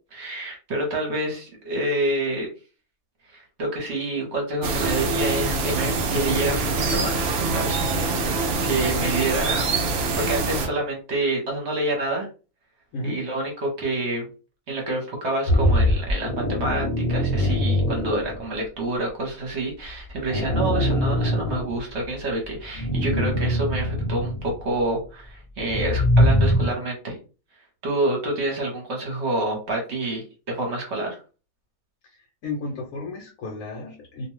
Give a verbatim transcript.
Pero tal vez eh, lo que sí, un consejo que me daría es que me que leyera un poquito más al gimnasio, que me diera, porque antes solamente, o sea, no leía nada y Ujú. lo único que en lo que me enfocaba es como en, en las matemáticas y así, cuando era como lectura o cosas así, siempre decía, no, eso no, eso no me gusta, quién sabe qué. Y yo creo que eso me afectó un poco, eh, es- hablando escolarmente. ¿Tú, tú tienes algún consejo para ti de forma escolar? En cuanto a forma escolar,